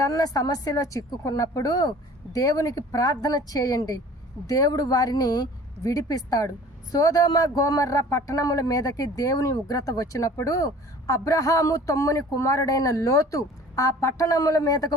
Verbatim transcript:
అన్న సమస్యలో చిక్కుకున్నప్పుడు దేవునికి ప్రార్థన చేయండి, దేవుడు వారిని విడిపిస్తాడు. సోదోమ గోమర్ర పట్టణముల మీదకి దేవుని ఉగ్రత వచ్చినప్పుడు అబ్రహాము తమ్ముని కుమారుడైన లోతు ఆ పట్టణముల మీదకు